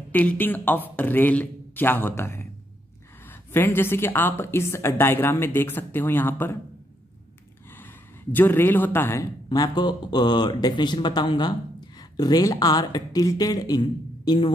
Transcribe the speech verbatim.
Tilting of rail क्या होता है? फ्रेंड, जैसे कि आप इस डायग्राम में देख सकते हो, यहां पर जो रेल होता है, मैं आपको डेफिनेशन बताऊंगा। Rail are tilted in in